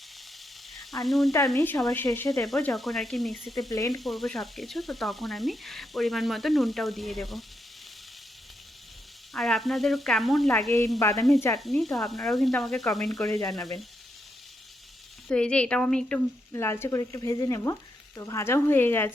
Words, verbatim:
আর নুনটা আমি সবার শেষে দেবো, যখন আর কি মিক্সিতে ব্লেন্ড করবো সব কিছু, তো তখন আমি পরিমাণ মতো নুনটাও দিয়ে দেবো। আর আপনাদের কেমন লাগে এই বাদামের চাটনি, তো আপনারাও কিন্তু আমাকে কমেন্ট করে জানাবেন। তো এই যে এটাও আমি একটু লালচে করে একটু ভেজে নেব। তো ভাজাও হয়ে গেছে।